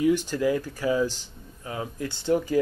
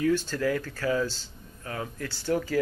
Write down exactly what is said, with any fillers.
use today because um, it still gives